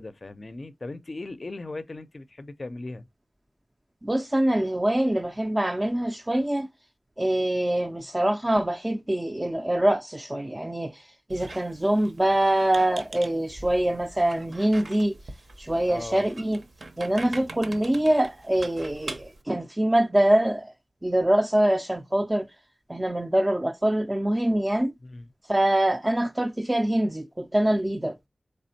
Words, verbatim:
ده فاهماني؟ طب انت ايه ال- ايه الهوايات اللي انت بتحبي تعمليها؟ بص انا الهواية اللي بحب اعملها شوية، إيه بصراحة بحب ال- الرقص شوية يعني. اذا كان زومبا، إيه شوية مثلا هندي، شوية اه. شرقي. يعني انا في الكلية إيه كان في مادة للرقصة عشان خاطر احنا بندرب الاطفال، المهم يعني. مم. فانا اخترت فيها الهندي، كنت انا الليدر.